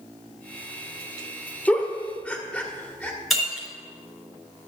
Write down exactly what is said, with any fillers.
(no speech)